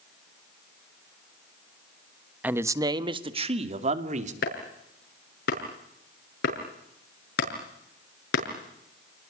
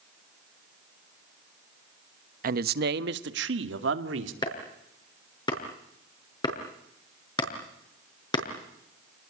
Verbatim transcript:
And its name is the Tree of Unreason.